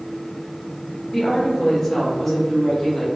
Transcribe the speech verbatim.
The article itself wasn't to regulate